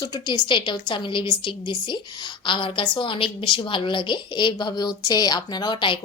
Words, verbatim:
ছোটো টিপসটা এটা হচ্ছে আমি লিপস্টিক দিছি, আমার কাছেও অনেক বেশি ভালো লাগে। এইভাবে হচ্ছে আপনারাও ট্রাই